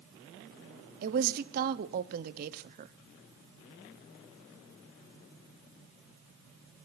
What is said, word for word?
It was Victor who opened the gate for her.